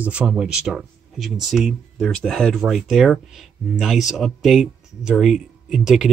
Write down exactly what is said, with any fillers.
is a fun way to start. As you can see, there's the head right there. Nice update, very indicative